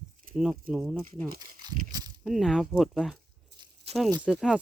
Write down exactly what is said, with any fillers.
นกหนูนะพี่น้องมันหนาวผดว่ะเพิ่งรู้สึกข้าว